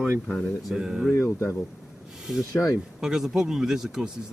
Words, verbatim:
frying pan and it's yeah. a real devil. It's a shame. Because the problem with this, of course, is